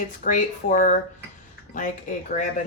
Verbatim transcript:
It's great for like a grab and